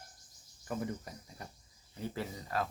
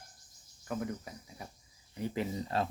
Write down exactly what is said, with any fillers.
ก็มาดูกันนะครับอันนี้เป็น